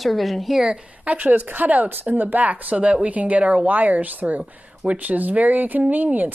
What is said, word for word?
vision here actually has cutouts in the back so that we can get our wires through, which is very convenient.